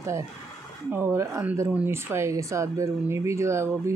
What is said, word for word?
है और अंदरूनी सफाई के साथ बैरूनी भी जो है वो भी